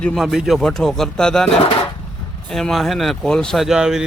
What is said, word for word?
બાજુમાં બીજો ભઠ્ઠો કરતા હતા ને એમાં છે ને કોલસા જો આવી